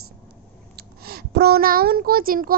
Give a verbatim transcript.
pronoun को जिनको